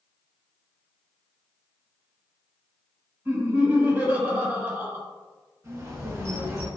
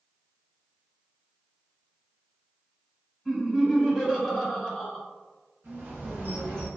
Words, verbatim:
(no speech)